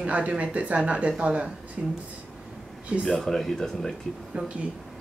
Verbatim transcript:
Other methods are not that tall lah, since he's... Yeah, correct, he doesn't like it. Okay.